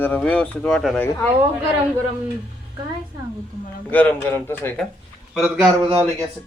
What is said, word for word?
जरा व्यवस्थित वाटा नाही गरम गरम काय सांगू तुम्हाला गरम गरम तसं आहे का परत गारवा झालं की असं